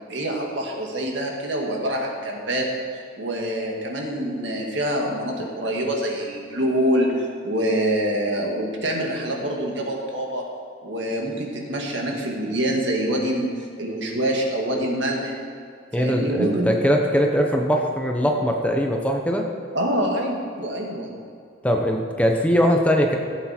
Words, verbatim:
هي على البحر زي دهب كده وعبارة عن كامبات، وكمان فيها مناطق قريبة زي البلو هول و... وبتعمل رحلات برضه لجبل طابة، وممكن تتمشى هناك في الوديان زي وادي الوشواش أو وادي الملح. هي ده فاهمني؟ ال- انت ممكن. كده كده بتبقى في البحر الاحمر تقريبا، صح كده؟ آه أيوه أيوه. طب انت كانت في واحده تانية